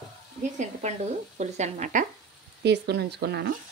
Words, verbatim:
ఇది చింతపండు పులుసు అన్నమాట తీసుకుని ఉంచుకున్నాను.